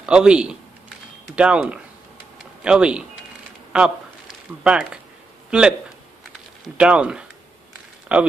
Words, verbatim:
away, down, away, up, back, flip, down, away.